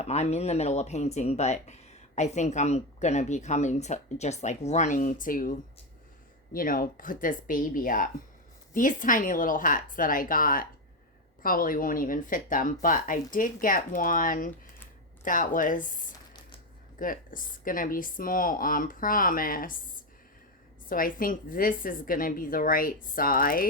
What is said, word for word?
I'm in the middle of painting, but I think I'm going to be coming to just like running to, you know, put this baby up. These tiny little hats that I got probably won't even fit them, but I did get one that was good, going to be small on Promise. So I think this is going to be the right size.